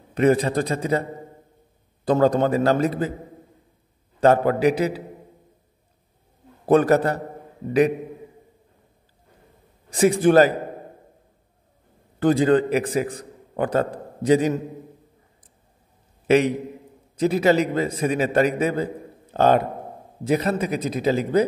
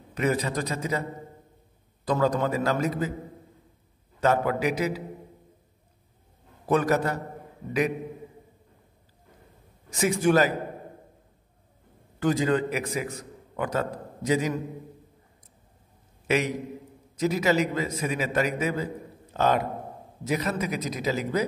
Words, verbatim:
প্রিয় ছাত্রছাত্রীরা, তোমরা তোমাদের নাম লিখবে, তারপর dated Kolkata, date six July two zero x x, অর্থাৎ যেদিন এই চিঠিটা লিখবে সেদিনের তারিখ দেবে, আর যেখান থেকে চিঠিটা লিখবে